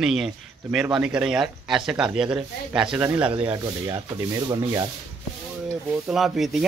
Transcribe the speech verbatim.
नहीं है तो मेहरबानी करें यार ऐसे कर दिया करें, पैसे तो नहीं लगते यार थोड़े यार, थोड़ी मेहरबानी यार। बोतलां पीतियां